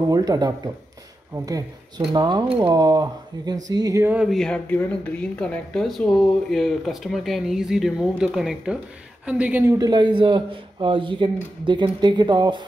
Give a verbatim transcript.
volt adapter. Okay, so now uh, you can see here we have given a green connector, so a customer can easily remove the connector and they can utilize a uh, you can they can take it off